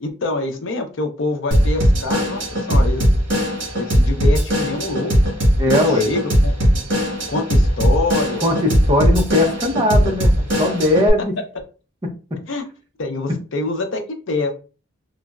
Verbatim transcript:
Então, é isso mesmo, porque o povo vai pescar, nossa senhora, ele, ele se diverte que nem um louco. É, ué. Chega, conta história. Conta história e não pesca nada, né? Só bebe. tem, uns, tem uns até que pesca.